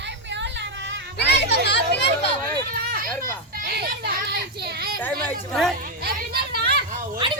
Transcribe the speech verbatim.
Time ஆயிடுச்சு.